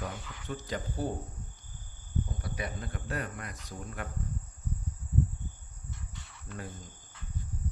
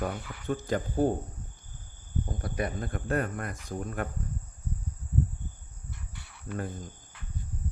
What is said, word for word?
สองครับชุดจับคู่ของพอแต้มนะครับเด้อมาศูนย์ครับหนึ่ง